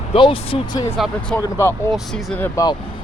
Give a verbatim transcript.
Those two teams I've been talking about all season about